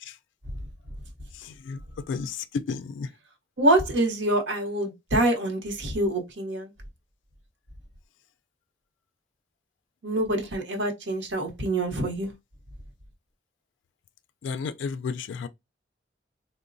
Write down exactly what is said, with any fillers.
What are you skipping? What is your I will die on this hill opinion? Nobody can ever change that opinion for you. That not everybody should have